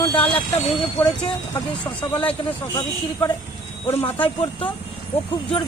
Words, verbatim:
ডাল একটা ভেঙে পড়েছে, আগে শশাওয়ালা এখানে শশা বিক্রি করে, ওর মাথায় পড়তো, ও খুব জোর